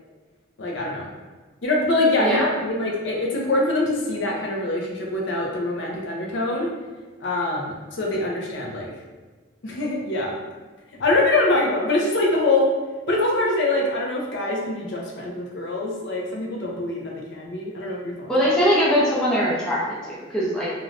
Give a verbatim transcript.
like, I don't know. You know, but, like, yeah, yeah. I mean, like, it, it's important for them to see that kind of relationship without the romantic undertone, um, so that they understand, like, yeah. I don't know if you know what I'm talking about, but it's just, like, the whole, but it's also hard to say, like, I don't know if guys can be just friends with girls. Like, some people don't believe that they can be. I don't know what your thoughts are. Well, they say, like, if it's someone they're attracted to, because, like,